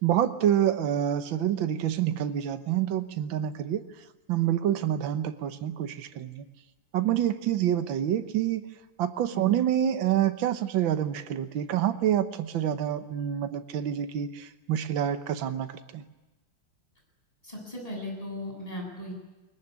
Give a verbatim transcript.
बहुत अ, सरल तरीके से निकल भी जाते हैं, तो आप चिंता ना करिए, हम बिल्कुल समाधान तक पहुँचने की कोशिश करेंगे। आप मुझे एक चीज़ ये बताइए कि आपको सोने में अ, क्या सबसे ज़्यादा मुश्किल होती है? कहाँ पे आप सबसे ज़्यादा उम, मतलब कह लीजिए कि मुश्किलात का सामना करते हैं? सबसे पहले तो मैं आपको एक